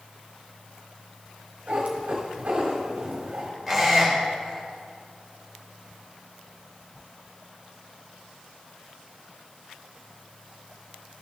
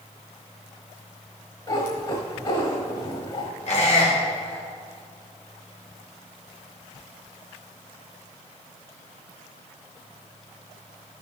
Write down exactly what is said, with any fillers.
(no speech)